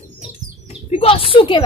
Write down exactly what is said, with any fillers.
Pi go souke